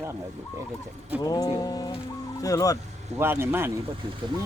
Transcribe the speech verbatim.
ร่างอะไรอยู่แกก็จะโอ้เชื่อรถว่าในม่านี่ก็ถือตัวนี้